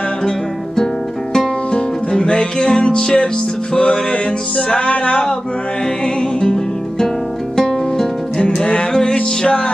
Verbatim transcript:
They're making chips to put inside our brain, and every child